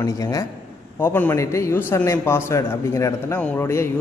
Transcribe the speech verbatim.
பண்ணிக்கோங்க. ஓப்பன் பண்ணிவிட்டு user name password அப்படிங்கிற இடத்துல உங்களுடைய